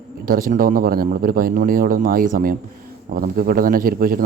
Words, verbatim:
ടെറസിനുണ്ടാവുമെന്ന് പറഞ്ഞു. നമ്മളിപ്പോൾ ഒരു പതിനൊന്ന് മണിയോടൊന്നും ആയി സമയം. അപ്പോൾ നമുക്ക് ഇവിടെ തന്നെ ചെരുപ്പ് വെച്ചിട്ട്